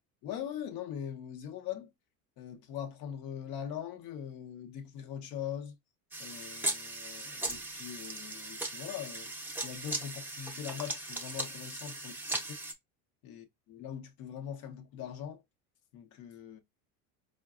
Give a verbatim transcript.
Ouais, ouais, non, mais euh, zéro van. Euh, pour apprendre euh, la langue, euh, découvrir autre chose. Euh, et puis, euh, et puis voilà, euh, il y a d'autres opportunités là-bas qui sont vraiment intéressantes pour l'expliquer. Et là où tu peux vraiment faire beaucoup d'argent. Donc, euh,